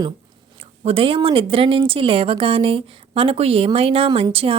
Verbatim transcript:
ఉదయము నిద్ర నుంచి లేవగానే మనకు ఏమైనా మంచి